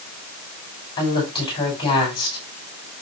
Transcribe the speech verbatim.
I looked at her aghast.